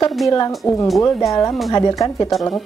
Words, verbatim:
terbilang unggul dalam menghadirkan fitur lengkap